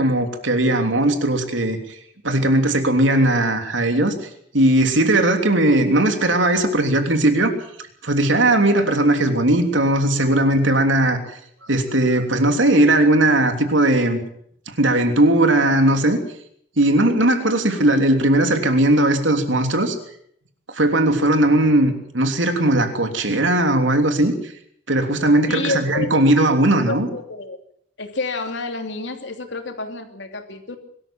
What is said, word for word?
como que había monstruos que básicamente se comían a, a ellos. Y sí, de verdad que me, no me esperaba eso porque yo al principio pues dije, ah, mira, personajes bonitos, seguramente van a, este, pues no sé, ir a algún tipo de, de aventura, no sé. Y no, no me acuerdo si fue la, el primer acercamiento a estos monstruos fue cuando fueron a un, no sé si era como la cochera o algo así, pero justamente creo que se habían comido a uno, ¿no? Es que a una de las niñas, eso creo que pasa en el primer capítulo,